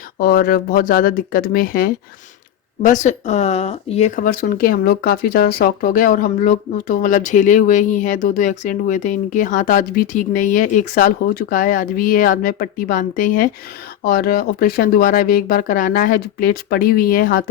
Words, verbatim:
और बहुत ज़्यादा दिक्कत में हैं। बस आ, ये खबर सुन के हम लोग काफ़ी ज़्यादा शॉक्ड हो गए और हम लोग तो मतलब झेले हुए ही हैं। दो दो एक्सीडेंट हुए थे, इनके हाथ आज भी ठीक नहीं है, एक साल हो चुका है, आज भी ये हाथ में पट्टी बांधते हैं और ऑपरेशन दोबारा भी एक बार कराना है। जो प्लेट्स पड़ी हुई हैं हाथ